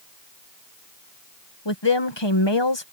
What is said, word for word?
With them came males